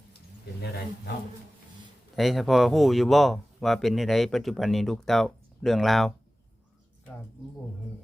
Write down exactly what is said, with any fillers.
เป็นได้ไรเนาะไอ้พอฮู้อยู่บ่ว่าเป็นได้ไรปัจจุบันนี้ลูกเต้าเรื่องราวก็บ่ฮู้